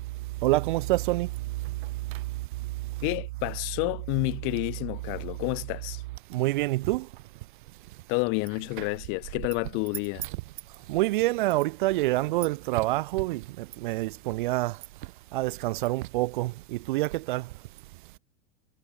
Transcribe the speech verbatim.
Hola, ¿cómo estás, Tony? ¿Qué pasó, mi queridísimo Carlos? ¿Cómo estás? Muy bien, ¿y tú? Todo bien, muchas gracias. ¿Qué tal va tu día? Muy bien, ahorita llegando del trabajo y me, me disponía a descansar un poco. ¿Y tu día qué tal?